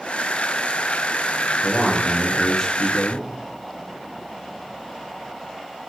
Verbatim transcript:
One and H P go.